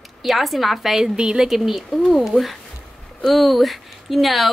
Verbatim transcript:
Y'all see my face, B. Look at me. Ooh. Ooh. You know.